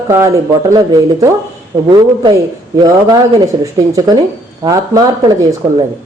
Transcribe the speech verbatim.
కాలి బొటన వేలితో భూమిపై యోగాగ్ని సృష్టించుకొని ఆత్మార్పణ చేసుకున్నది.